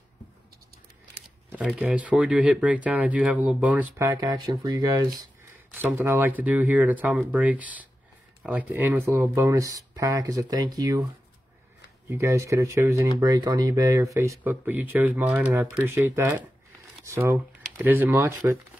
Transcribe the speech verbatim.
Alright guys, before we do a hit breakdown, I do have a little bonus pack action for you guys. Something I like to do here at Atomic Breaks. I like to end with a little bonus pack as a thank you. You guys could have chose any break on eBay or Facebook, but you chose mine, and I appreciate that. So, it isn't much, but